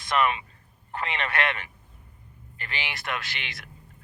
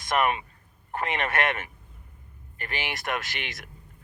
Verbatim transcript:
some queen of heaven. If he ain't stuff, she's